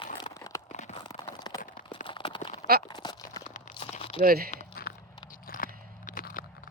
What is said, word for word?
Ah, good.